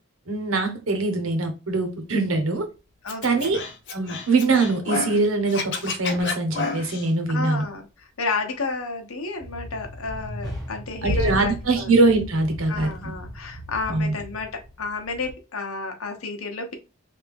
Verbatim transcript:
హ్మ్. నాకు తెలీదు. నేనప్పుడు పుట్టుండను. ఓకే. కానీ హ్మ్, విన్నాను. ఈ సీరియల్ అనేది ఒకప్పుడు ఫేమస్ అని చెప్పేసి నేను ఆ! విన్నాను. 'రాధిక'ది అన్నమాట. ఆహ్, అంటే అంటే హీరోయిన్ 'రాధిక' 'రాధిక'. హీరోయిన్ 'రాధిక' గారిది. ఆహా! అవును. ఆమెదన్నమాట. ఆమెనే ఆహ్, ఆ సీరియల్‌లో పి